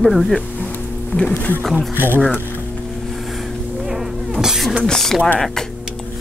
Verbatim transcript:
Better get getting too comfortable here. It's slack.